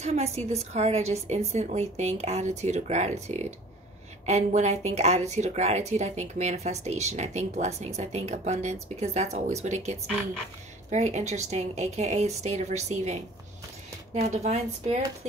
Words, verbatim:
time I see this card, I just instantly think attitude of gratitude. And when I think attitude of gratitude, I think manifestation. I think blessings. I think abundance, because that's always what it gets me. Very interesting, aka state of receiving. Now, Divine Spirit, please